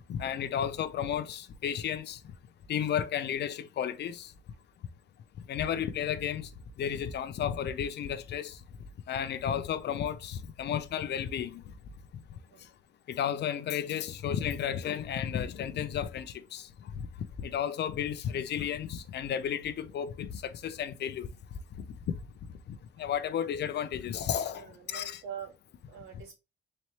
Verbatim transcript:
and it also promotes patience, teamwork, and leadership qualities. Whenever we play the games, there is a chance of reducing the stress, and it also promotes emotional well-being. It also encourages social interaction and uh, strengthens the friendships. It also builds resilience and the ability to cope with success and failure. Yeah, what about disadvantages? Uh, like uh, uh,